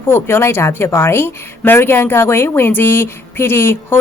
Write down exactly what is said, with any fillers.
ဖို့ပြောလိုက်တာဖြစ်ပါတယ်။ American ကာကွယ်ရေးဝန်ကြီး Pete